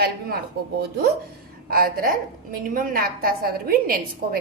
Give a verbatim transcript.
ಅಲ್ಲಿ ಮಾಡ್ಕೋಬಹುದು. ಆದ್ರೆ ಮಿನಿಮಮ್ ನಾಲ್ಕು ತಾಸು ಆದ್ರೂ ನೆನೆಸ್ಕೋಬೇಕು.